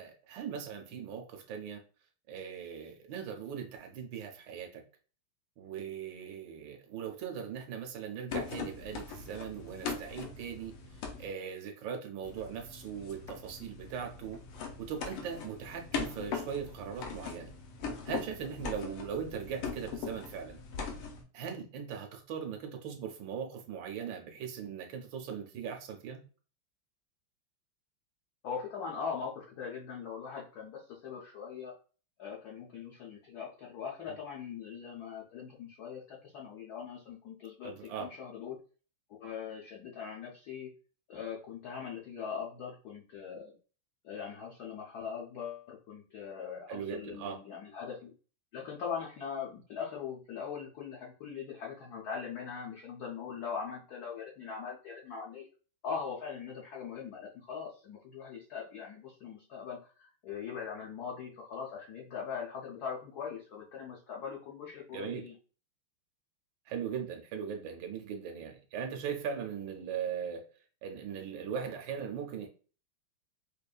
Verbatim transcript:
هل مثلًا في مواقف تانية آآ نقدر نقول أنت عدّيت بيها في حياتك و ولو تقدر إن إحنا مثلًا نرجع تاني بآلة الزمن ونستعيد تاني آآ ذكريات الموضوع نفسه والتفاصيل بتاعته، وتبقى أنت متحكم في شوية قرارات معيّنة، هل شايف إن إحنا لو لو أنت رجعت كده بالزمن فعلًا، هل أنت هتختار إنك أنت تصبر في مواقف معيّنة بحيث إنك أنت توصل لنتيجة أحسن فيها؟ هو في طبعًا آه، مواقف كتيرة جدًا لو الواحد كان بس صِبِر شوية آآ، كان ممكن يوصل لنتيجة أكتر، وآخرها إمم، طبعًا زي ما كلمتك من شوية في تالتة ثانوي، لو أنا مثلًا كنت صبرت اتفضل الكام آه، شهر دول وشدّيت على نفسي آآ، كنت هاعمل نتيجة أفضل، كنت آآ، يعني هاوصل لمرحلة أكبر، كنت حلو هاوصل جدًا آه، يعني لهدفي، لكن طبعًا إحنا في الآخر وفي الأول كل حاجة كل دي الحاجات إحنا بنتعلم منها، مش هنفضل نقول لو عملت، لو يا ريتني اللي عملت، يا ريتني ما عملنيش، آه، هو فعلًا الندم حاجة مهمة، لكن خلاص المفروض الواحد يستقب يعني يبُص للمستقبل، آآ، يبعد عن الماضي، فخلاص عشان يبدأ بقى الحاضر بتاعه يكون كويس، فبالتالي مستقبله يكون مشرق وجميل جميل. يعني. حلو جدًا، حلو جدًا، جميل جدًا يعني. يعني أنت شايف فعلًا إن ال إن إن ال الواحد أحيانًا ممكن